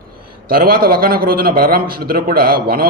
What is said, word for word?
తరువాత ఒకానొక రోజున బలరామకృష్ణుడిద్దరూ కూడా వనం